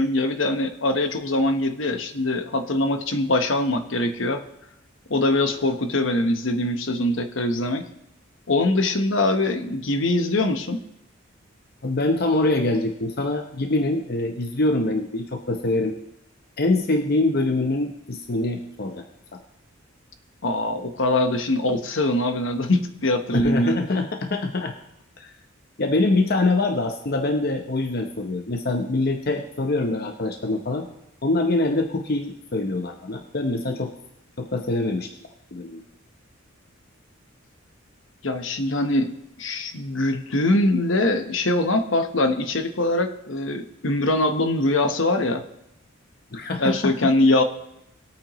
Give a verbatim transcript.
Ya bir de hani araya çok zaman girdi ya. Şimdi hatırlamak için başa almak gerekiyor. O da biraz korkutuyor beni izlediğim üç sezonu tekrar izlemek. Onun dışında abi Gibi izliyor musun? Ben tam oraya gelecektim. Sana Gibi'nin e, izliyorum ben Gibi'yi. Çok da severim. En sevdiğim bölümünün ismini soracaktım sana. Aa, o kadar da şimdi altı sezon abi nereden tık diye hatırlıyorum ya. Ya benim bir tane vardı aslında, ben de o yüzden soruyorum. Mesela millete soruyorum ben, arkadaşlarıma falan. Onlar genelde Cookie söylüyorlar bana. Ben mesela çok çok da sevememiştim. Ya şimdi hani ş- güldüğümle şey olan farklı. Hani içerik olarak e, Ümran ablanın rüyası var ya. Ersoy kendi yağ